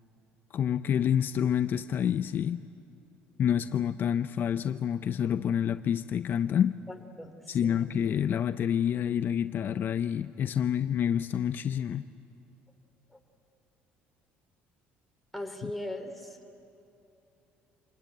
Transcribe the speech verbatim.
Como que el instrumento está ahí, ¿sí? No es como tan falso como que solo ponen la pista y cantan, Exacto, sino sí. que la batería y la guitarra y eso me, me gustó muchísimo. Así es.